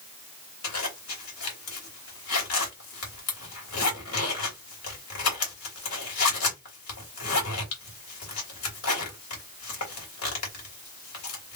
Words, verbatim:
(no speech)